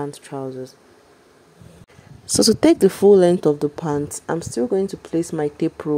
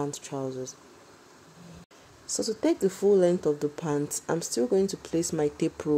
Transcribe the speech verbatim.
pants trousers. So to take the full length of the pants, I'm still going to place my tape rule